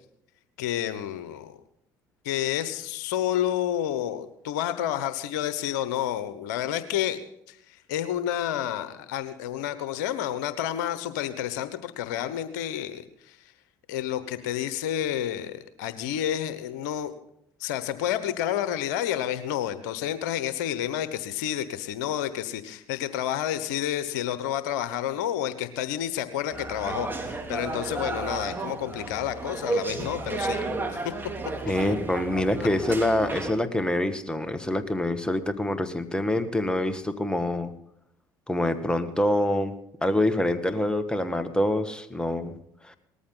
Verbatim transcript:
que, mm, que es solo, tú vas a trabajar si yo decido o no. La verdad es que es una, an- una, ¿cómo se llama? Una trama súper interesante porque realmente eh, lo que te dice allí es, no, o sea, se puede aplicar a la realidad y a la vez no. Entonces entras en ese dilema de que si sí, de que si no, de que si el que trabaja decide si el otro va a trabajar o no, o el que está allí ni se acuerda que trabajó. Pero entonces, bueno, nada, es como complicada la cosa, a la vez no, pero sí. Eh, pa- mira que esa es la, esa es la que me he visto, esa es la que me he visto ahorita como recientemente, no he visto como, como de pronto algo diferente al juego del Calamar dos no.